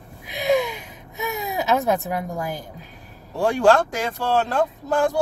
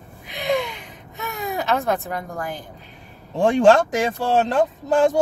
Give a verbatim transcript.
I was about to run the light. Well, you out there far enough. Might as well.